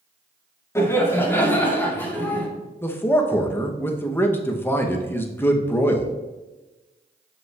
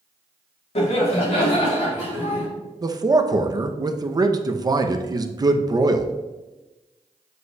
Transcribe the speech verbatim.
The forequarter, with the ribs divided, is good broil.